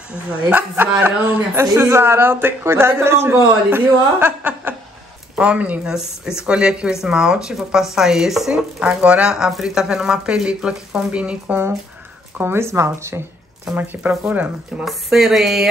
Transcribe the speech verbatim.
Esses varão, minha filha. Esses varão tem que cuidar deles. Não gole, viu, ó? Ó, meninas, escolhi aqui o esmalte, vou passar esse. Agora a Pri tá vendo uma película que combine com, com o esmalte. Estamos aqui procurando. Tem uma sereia.